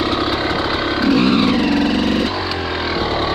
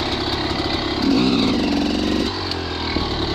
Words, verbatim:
(no speech)